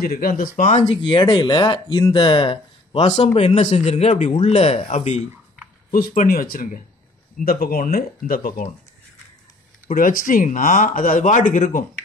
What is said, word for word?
இருக்கு. அந்த ஸ்பாஞ்சுக்கு இடையில இந்த வசம்பை என்ன செஞ்சிருங்க, அப்படி உள்ள அப்படி புஷ் பண்ணி வச்சிருங்க. இந்த பக்கம் ஒன்று, இந்த பக்கம் ஒன்று இப்படி வச்சிட்டிங்கன்னா அது அது பாட்டுக்கு இருக்கும்.